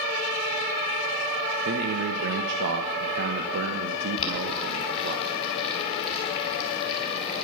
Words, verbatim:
Then Amory branched off and found that Byrne was deep in ocean.